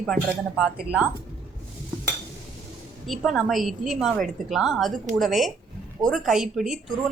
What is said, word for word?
பண்ணுறதுன்னு பார்த்துடலாம். இப்போ நம்ம இட்லி மாவு எடுத்துக்கலாம். அது கூடவே ஒரு கைப்பிடி துருவ